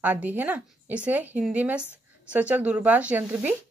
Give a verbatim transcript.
आदि, है ना। इसे हिंदी में सचल दूरभाष यंत्र भी